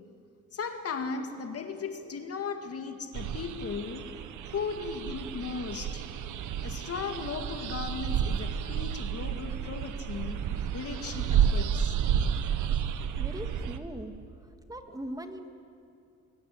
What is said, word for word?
Sometimes the benefits do not reach the people who need them most. A strong local governance is a key to global poverty reduction efforts. Very true. Not many